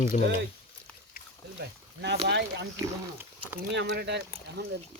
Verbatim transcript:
কিনে না না ভাই আমি কি বলবো তুমি আমার এটা এখন